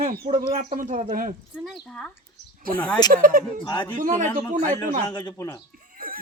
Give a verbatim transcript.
पुढे बघ आता म्हणत होता हं नाही का पुन्हा नाही नाही आधी पुन्हा नाही तो पुन्हा पुन्हा सांगायचं पुन्हा